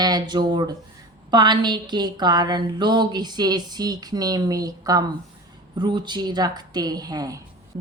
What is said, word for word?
जोड़ पाने के कारण लोग इसे सीखने में कम रुचि रखते हैं।